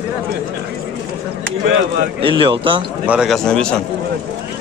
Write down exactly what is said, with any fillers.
ellik olti, barakasini bersin.